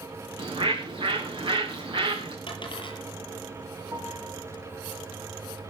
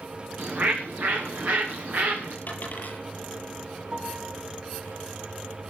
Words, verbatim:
(no speech)